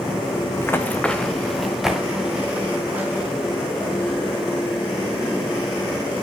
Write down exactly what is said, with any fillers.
(no speech)